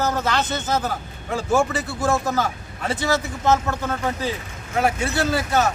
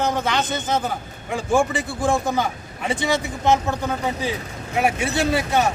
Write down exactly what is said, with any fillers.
ఆశయ సాధన వీళ్ళ దోపిడీకి గురవుతున్న అణచివేతకు పాల్పడుతున్నటువంటి వీళ్ళ గిరిజనుల యొక్క